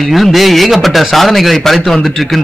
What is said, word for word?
இருந்து ஏகப்பட்ட சாதனைகளை படைத்து வந்துட்டு இருக்கு